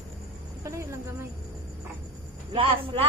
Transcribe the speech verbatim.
Palayo lang gamay. Last, last.